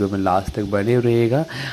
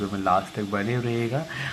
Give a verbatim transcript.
तो मैं लास्ट तक बने रहिएगा।